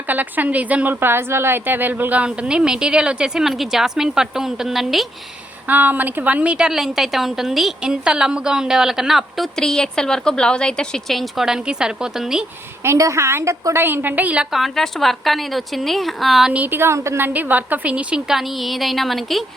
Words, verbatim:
Collection reasonable ప్రైస్లలో అయితే అవైలబుల్గా ఉంటుంది. మెటీరియల్ వచ్చేసి మనకి జాస్మిన్ పట్టు ఉంటుందండి. మనకి వన్ మీటర్ లెంత్ అయితే ఉంటుంది. ఎంత లమ్ముగా ఉండే వాళ్ళకన్నా అప్ టు త్రీ ఎక్స్ఎల్ వరకు బ్లౌజ్ అయితే స్టిచ్ చేయించుకోవడానికి సరిపోతుంది. అండ్ హ్యాండ్కి కూడా ఏంటంటే ఇలా కాంట్రాస్ట్ వర్క్ అనేది వచ్చింది, నీట్గా ఉంటుందండి. వర్క్ ఫినిషింగ్ కానీ ఏదైనా మనకి